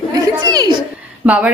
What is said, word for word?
দেখেছিস বাবার